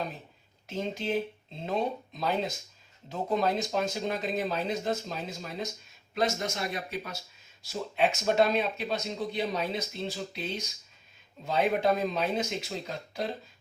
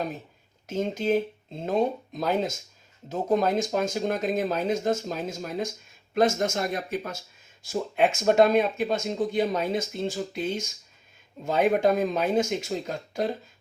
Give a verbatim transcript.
में तीन तीय नौ माइनस दो को माइनस पाँच से गुना करेंगे माइनस दस माइनस माइनस प्लस दस आ गया आपके पास। सो एक्स बटा में आपके पास इनको किया माइनस तीन सौ तेईस, वाई बटा में माइनस एक सौ इकहत्तर